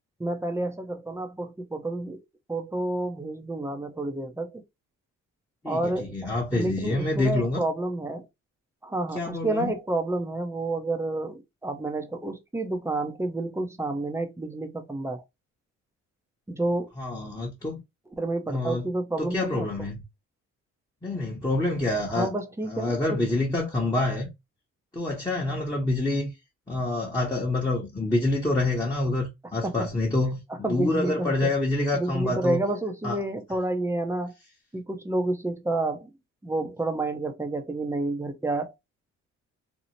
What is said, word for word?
मैं पहले ऐसा करता हूँ ना, आपको उसकी फोटो फोटो भेज दूंगा मैं थोड़ी देर तक। ठीक है और ठीक है, आप भेज लेकिन दीजिए, मैं उसमें ना देख एक लूंगा। प्रॉब्लम है। हाँ हाँ, क्या उसके ना प्रॉब्लम है? एक प्रॉब्लम है, वो अगर आप मैनेज कर, उसकी दुकान के बिल्कुल सामने ना एक बिजली का खंभा है जो हाँ तो क्षेत्र में ही पड़ता है। हाँ, उसकी कोई तो प्रॉब्लम क्या तो नहीं है प्रॉब्लम आपको? है? नहीं नहीं, प्रॉब्लम क्या है? हाँ बस ठीक है, अ- अगर कुछ। बिजली का खंभा है तो अच्छा है ना, मतलब बिजली अ, आता, मतलब बिजली तो रहेगा ना उधर आसपास, नहीं तो दूर बिजली अगर तो पड़ जाएगा बिजली का बिजली खंभा तो तो रहेगा, बस उसी आ, में थोड़ा ये है ना कि कुछ लोग इस चीज का वो थोड़ा माइंड करते हैं, कहते हैं कि नहीं घर क्या